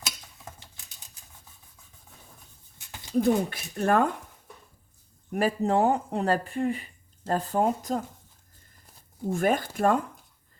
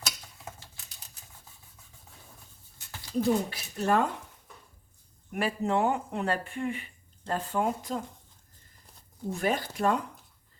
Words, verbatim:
Donc là, maintenant, on n'a plus la fente ouverte là.